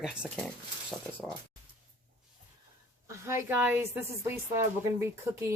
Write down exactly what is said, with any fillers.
I guess I can't shut this off. Hi guys, this is Lisa. We're going to be cooking